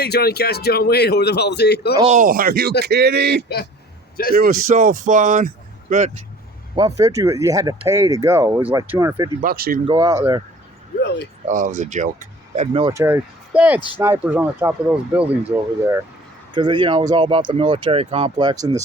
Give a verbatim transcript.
Johnny Cash and John Wayne over the Maltese. Oh, are you kidding? It was so fun. But one fifty, you had to pay to go. It was like two hundred fifty bucks to even go out there. Really? Oh, it was a joke. They had military. They had snipers on the top of those buildings over there. Because, you know, it was all about the military complex and the